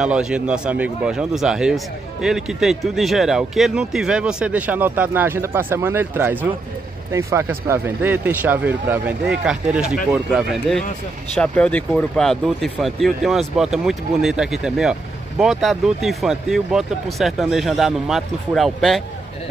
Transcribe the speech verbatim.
A lojinha do nosso amigo Bojão dos Arreios, ele que tem tudo em geral. O que ele não tiver, você deixa anotado na agenda para semana, ele traz, viu? Tem facas para vender, tem chaveiro para vender, carteiras de couro para vender, chapéu de couro para adulto e infantil. Tem umas botas muito bonitas aqui também, ó. Bota adulto e infantil, bota pro sertanejo andar no mato, não furar o pé.